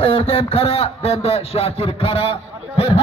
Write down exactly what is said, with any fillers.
Erdem Kara, ben de Şakir Kara.